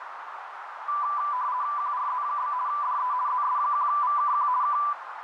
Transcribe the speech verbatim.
(no speech)